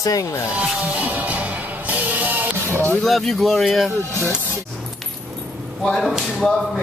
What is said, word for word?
saying that. We love you, Gloria. Why don't you love me?